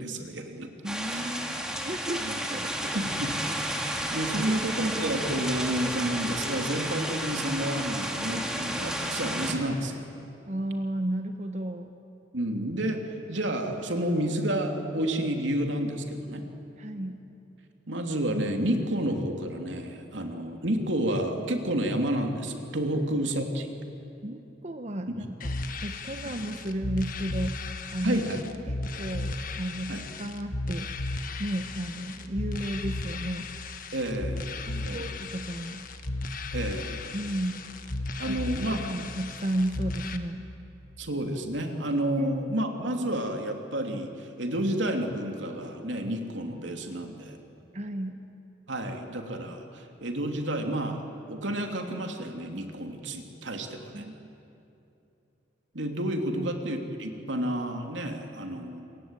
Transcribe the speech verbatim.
saya.うん、で、じゃあその水が美味しい理由なんですけどね、はい、まずはね、日光の方からね、あの日光は結構な山なんですよ、東北山地。日光はなんか登山もするんですけど、はいはい、結構あのスカーってね、あの有名ですよね。ええええ、うん、あのまあたくさんそうですね。そうですね。あのまあまずはやっぱり江戸時代の文化がね、日光のベースなんで、はい、はい、だから江戸時代、まあお金はかけましたよね、日光に対してはね。で、どういうことかっていうと、立派なね、あの